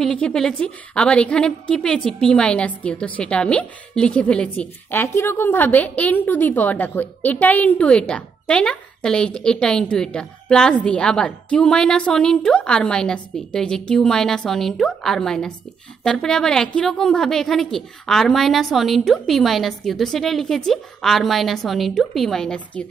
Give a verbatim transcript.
লিখে ফেলেছি, আবার এখানে কি পেয়েছি পি মাইনাস কিউ, তো সেটা আমি লিখে ফেলেছি। একই রকম ভাবে এন টু দি পাওয়ার দেখো এটা ইন্টু এটা, তাই না, তাহলে এটা ইন্টু এটা প্লাস দিয়ে আবার কিউ মাইনাস ওয়ান ইন্টু আর মাইনাস পি, তো এই যে কিউ মাইনাস ওয়ান ইন্টু আর মাইনাস পি, তারপরে আবার একই রকম ভাবে এখানে কি আর minus one into P minus Q, তো সেটাই লিখেছি আর minus one into P minus Q.